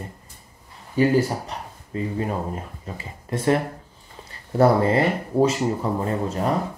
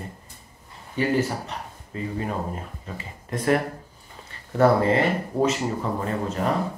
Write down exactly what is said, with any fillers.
일, 이, 사, 팔. 왜 육이 나오냐. 이렇게. 됐어요? 그 다음에 오십육 한번 해보자.